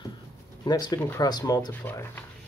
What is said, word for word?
Next we can cross multiply.